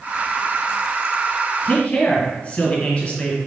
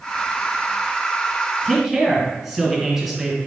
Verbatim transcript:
Take care, Sylvie anxiously.